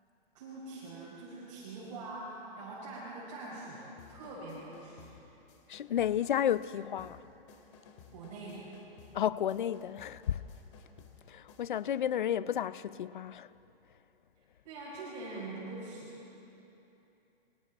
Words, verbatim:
猪蹄儿就是蹄花，然后蘸那个蘸水，特别好吃。是哪一家有蹄花？国内的。哦，国内的。我想这边的人也不咋吃蹄花。对呀、啊，这边人不吃。